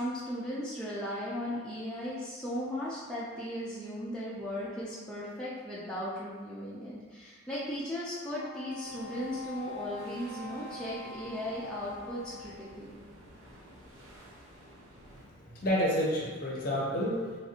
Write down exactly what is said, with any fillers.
Some students rely on A I so much that they assume their work is perfect without reviewing it. Like teachers could teach students to always, you know, check A I outputs critically. That essential. For example,